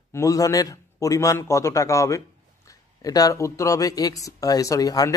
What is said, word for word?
মূলধনের পরিমাণ কত টাকা হবে? এটার উত্তর হবে এক্স সরি হান্ড্রেড